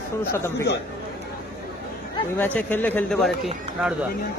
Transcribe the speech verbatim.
ষোলো শতাংশ থেকে ওই ম্যাচে খেললে খেলতে পারে নাড়ুদা।